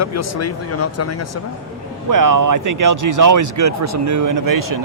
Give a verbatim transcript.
Up your sleeve that you're not telling us about? Well, I think L G's always good for some new innovation.